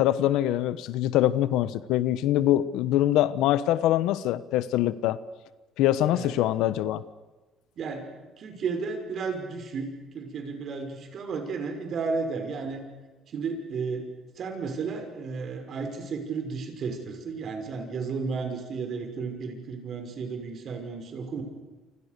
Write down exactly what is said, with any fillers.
taraflarına gelelim. Hep sıkıcı tarafını konuştuk. Peki şimdi bu durumda maaşlar falan nasıl testerlıkta? Piyasa nasıl şu anda acaba? Yani Türkiye'de biraz düşük. Türkiye'de biraz düşük ama gene idare eder. Yani şimdi e, sen mesela e, I T sektörü dışı testersin. Yani sen yazılım mühendisliği ya da elektronik elektrik mühendisliği ya da bilgisayar mühendisliği okuma